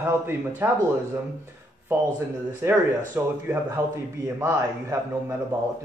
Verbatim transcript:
healthy metabolism falls into this area. So if you have a healthy B M I, you have no metabolic